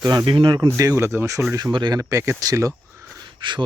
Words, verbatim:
তোমার বিভিন্ন রকম ডেগুলো, যেমন ষোলো ডিসেম্বর এখানে প্যাকেজ ছিল